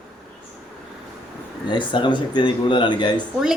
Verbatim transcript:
സകലശക്തി കൂടുതലാണ് ഗൈസ്. പുള്ളി